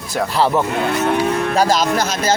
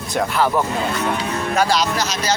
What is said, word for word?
আচ্ছা, হ্যাঁ বকনা বাচ্চা। দাদা আপনার হাতে